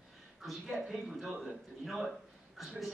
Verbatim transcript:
Because you get people who don't, you know what, because